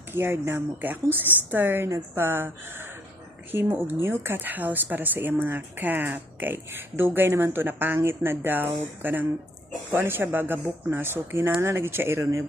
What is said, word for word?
backyard namo. Kaya akong sister nagpa himo og new cat house para sa iyang mga cat. Kay dugay naman to na pangit na daw kanang kuan siya ba gabok na, so kinahanglan lagi siya i-renew